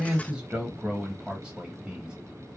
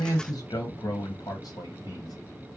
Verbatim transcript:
Finances don't grow in parks like these.